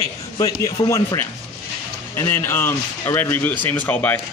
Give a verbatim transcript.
But yeah, for one for now. And then um, a red reboot, same as Called By.